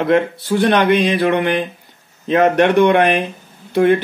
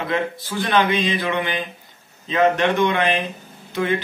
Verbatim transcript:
अगर सूजन आ गई है जोड़ों में या दर्द हो रहा है तो ये